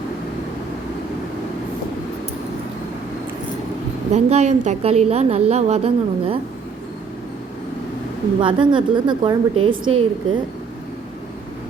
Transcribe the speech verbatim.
வெங்காயம் தக்காளிலாம் நல்லா வதங்கணுங்க. வதங்கிறதுல இந்த குழம்பு டேஸ்ட்டே இருக்குது.